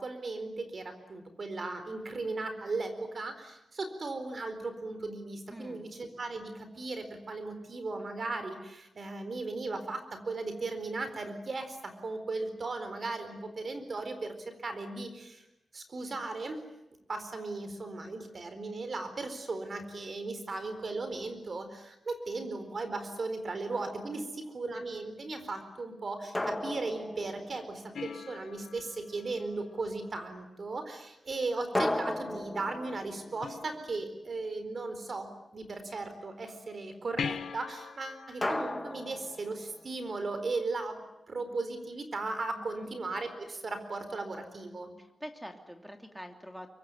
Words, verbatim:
attualmente, che era appunto quella incriminata all'epoca, sotto un altro punto di vista. Quindi Mh. di cercare di capire per quale motivo magari, ehm, mi veniva fatta quella determinata richiesta con quel tono magari un po' perentorio, per cercare di scusare, passami insomma il termine, la persona che mi stava in quel momento mettendo un po' i bastoni tra le ruote. Quindi sicuramente mi ha fatto un po' capire il perché questa persona mi stesse chiedendo così tanto e ho cercato di darmi una risposta che, ehm, non so di per certo essere corretta, ma che comunque mi desse lo stimolo e la propositività a continuare questo rapporto lavorativo. Beh certo, in pratica hai trova